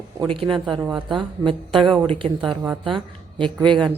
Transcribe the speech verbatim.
ఉడికిన తర్వాత మెత్తగా ఉడికిన తర్వాత ఎక్కువే